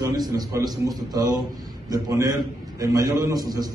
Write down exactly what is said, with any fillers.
en las cuales hemos tratado de poner el mayor de nuestros esfuerzos